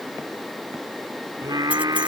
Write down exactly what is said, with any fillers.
(no speech)